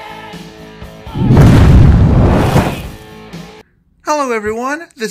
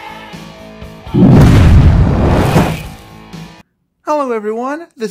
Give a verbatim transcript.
Hello everyone, this